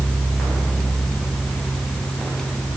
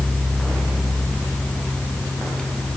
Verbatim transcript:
(no speech)